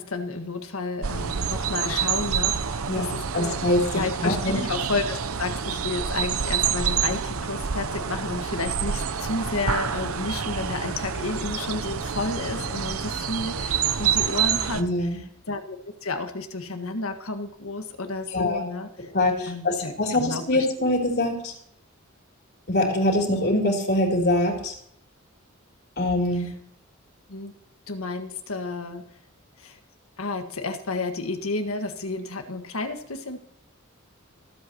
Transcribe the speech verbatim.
dann im Notfall nochmal schauen, ne? Ja, das heißt, ja, ich verstehe dich auch voll, dass du sagst, ich will jetzt eigentlich erstmal den Reiki-Kurs fertig machen und vielleicht nicht zu sehr äh, mischen, wenn der Alltag eben schon so voll ist und man so viel um die Ohren hat, mhm. dann wird ja auch nicht durcheinander kommen groß oder so, Ja, ne? total. Ähm, Was was genau, hattest du jetzt vorher gesagt? Wa du hattest noch irgendwas vorher gesagt. Ähm, hm, du meinst, äh ah, zuerst war ja die Idee, ne, dass du jeden Tag nur 'n kleines bisschen